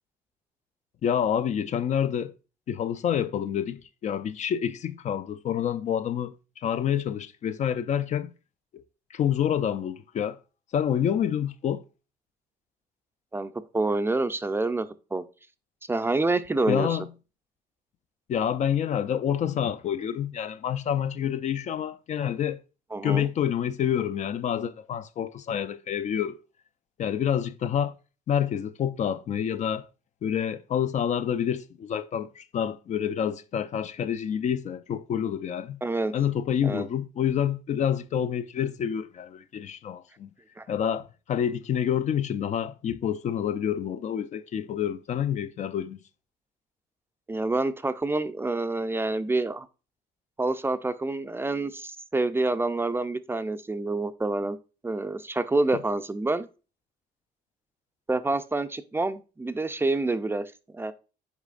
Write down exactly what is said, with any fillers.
Ya abi geçenlerde bir halı saha yapalım dedik. Ya bir kişi eksik kaldı. Sonradan bu adamı çağırmaya çalıştık vesaire derken çok zor adam bulduk ya. Sen oynuyor muydun futbol? Ben futbol oynuyorum, severim de futbol. Sen hangi mevkide Ya oynuyorsun? ya ben genelde orta saha oynuyorum. Yani maçtan maça göre değişiyor ama genelde Hı hı. göbekte oynamayı seviyorum yani. Bazen defansif orta sahaya da kayabiliyorum. Yani birazcık daha merkezde top dağıtmayı ya da böyle halı sahalarda bilirsin uzaktan şutlar böyle birazcık daha karşı kaleci iyi değilse çok gol olur yani. Ben de Evet. topa iyi Evet. vururum. O yüzden birazcık daha o mevkileri seviyorum yani böyle gelişine olsun. Ya da kaleye dikine gördüğüm için daha iyi pozisyon alabiliyorum orada. O yüzden keyif alıyorum. Sen hangi mevkilerde oynuyorsun? Ya ben takımın e, yani bir halı saha takımın en sevdiği adamlardan bir tanesiyimdir muhtemelen. E, çakılı defansım ben. Defanstan çıkmam. Bir de şeyimdir biraz.